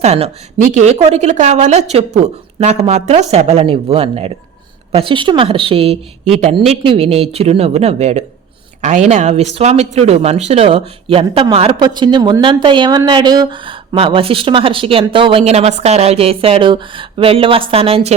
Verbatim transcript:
ఇస్తాను, నీకే కోరికలు కావాలో చెప్పు, నాకు మాత్రం శబలనివ్వు అన్నాడు. వశిష్ఠ మహర్షి వీటన్నిటిని విని చిరునవ్వు నవ్వాడు. ఆయన విశ్వామిత్రుడు మనసులో ఎంత మార్పు వచ్చింది. ముందంతా ఏమన్నాడు, మా వశిష్ఠ మహర్షికి ఎంతో వంగి నమస్కారాలు చేశాడు, వెళ్ళి వస్తానని